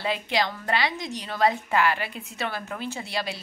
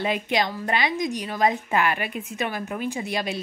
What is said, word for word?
che è un brand di Novaltar che si trova in provincia di Avellino,